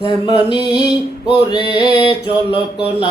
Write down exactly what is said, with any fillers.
তেমনি করে চলক না।